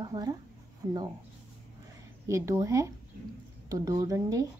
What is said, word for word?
हमारा नौ, ये दो है तो दो डंडे